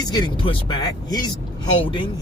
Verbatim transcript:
He's getting pushed back. He's holding.